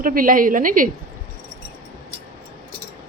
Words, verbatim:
ପିଲା ହେଇଗଲା ନାଇଁ କି?